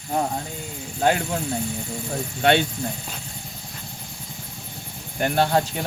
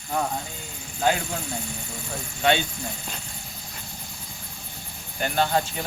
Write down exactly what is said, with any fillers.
हा आणि लाईट पण नाही आहे, काहीच नाही. त्यांना हाच केला